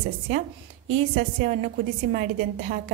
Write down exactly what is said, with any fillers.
ಸಸ್ಯ. ಈ ಸಸ್ಯವನ್ನು ಕುದಿಸಿ ಮಾಡಿದಂತಹ